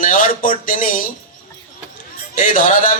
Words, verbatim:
নেওয়ার পর তিনি এই ধরাধামে